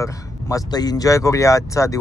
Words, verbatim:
मस्त एन्जॉय करूया आजचा दिवस.